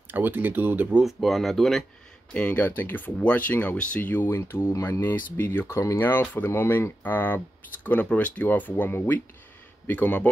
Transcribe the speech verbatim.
I was thinking to do the roof, but I'm not doing it. And guys, thank you for watching. I will see you into my next video coming out. For the moment, I'm gonna probably still out for one more week because my boss